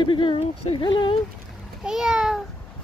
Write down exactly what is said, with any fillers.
Baby girl, say hello. Hello.